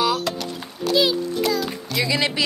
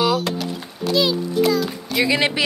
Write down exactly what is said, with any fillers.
You're gonna be